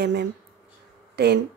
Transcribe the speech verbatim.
mm, ten